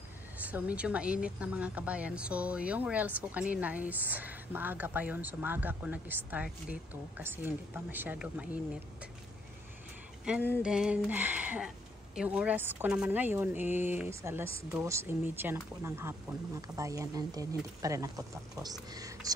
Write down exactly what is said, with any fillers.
So medyo mainit na mga kabayan. So yung reels ko kanina is maaga pa yon. So maaga ko nag-start dito kasi hindi pa masyado mainit. And then yung oras ko naman ngayon is alas dos e media na po ng hapon mga kabayan. And then hindi pa rin ako tapos. So